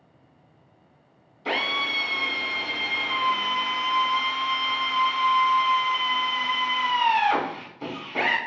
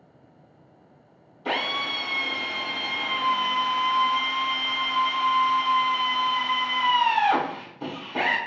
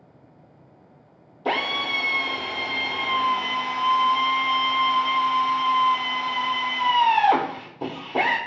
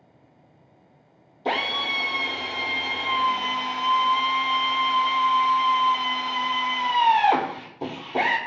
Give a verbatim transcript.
(no speech)